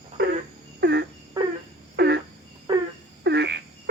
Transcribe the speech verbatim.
(no speech)